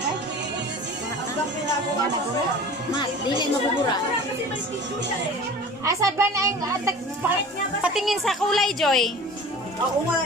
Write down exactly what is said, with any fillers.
Mat, dili mabubura. Asad ba na yung patingin sa kulay, Joy? Oo nga.